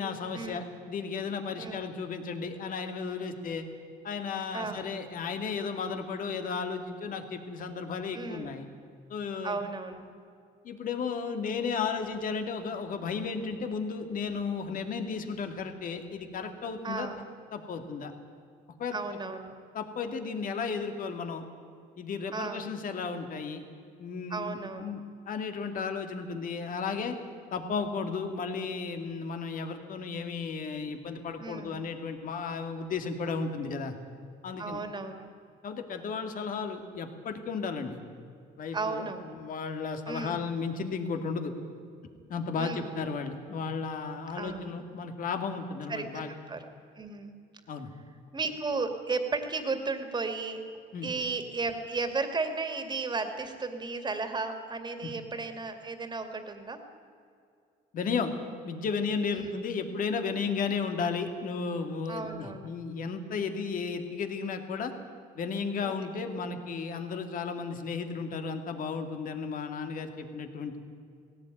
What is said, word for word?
ఆ సమస్య దీనికి ఏదైనా పరిష్కారం చూపించండి అని ఆయన మీద వదిలేస్తే ఆయన ఆ! సరే ఆయనే ఏదో మదనపడో ఏదో ఆలోచించో నాకు చెప్పిన సందర్భాలే హ్మ్. ఎక్కువున్నాయి. సో, అవునవును. ఇప్పుడేమో నేనే ఆలోచించాలంటే ఒక ఒక భయమేంటంటే ముందు నేను ఒక నిర్ణయం తీసుకుంటాను కరెక్టే. ఇది కరెక్ట్ ఆ! అవుతుందా? తప్పవుతుందా? ఒకవేళ తప్ అవునవును. తప్పైతే దీన్ని ఎలా ఎదుర్కోవాలి మనం? ఇది ఆ! రిపర్కషన్స్ ఎలా ఉంటాయి? హ్మ్. అవునవును. హ్మ్. అనేటువంటి ఆలోచనుంటుంది. అలాగే తప్పవ్వకూడదు. మళ్ళీ హ్మ్, మనం ఎవరితోనూ ఏమీ ఇబ్బంది పడకూడదు హ్మ్. అనేటువంటి మా ఉద్దేశ్యం కూడా ఉంటుంది గదా! అందుకని. అవునవును. కాపోతే పెద్దవాళ్ళ సలహాలు ఎప్పటికీ ఉండాలండి. లైఫ్‌లో అవునవును. వాళ్ళ హ్మ్. సలహాలను మించింది ఇంకోటుండదు. అంత బా హ్మ్. చెప్తారు వాళ్ళు. వాళ్ళ అవును. ఆలోచనలో మనకు లాభం ఉంటుందనమాట సరిగ్గా బాగా. చెప్పారు. హ్మ్. అవును. మీకు ఎప్పటికి గుర్తుండిపోయి హ్మ్. ఈ ఎవ్ ఎవరికైనా ఇది వర్తిస్తుంది ఈ సలహా అనేది హ్మ్. ఎప్పుడైనా ఏదైనా ఒకటుందా? వినయం. విద్య వినయం హ్మ్. నేర్పుతుంది. ఎప్పుడైనా వినయంగానే ఉండాలి. నువ్వు ఎ అవునవును. ఈ ఎంత ఎది ఎత్తుకెదిగినా కూడా వినయంగా హ్మ్. ఉంటే మనకి అందరూ చాలామంది స్నేహితులుంటారు. అంతా బావుంటుందని మా నాన్నగారు చెప్పినటువంటి